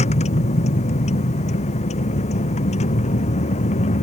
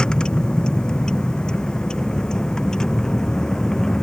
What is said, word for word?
(no speech)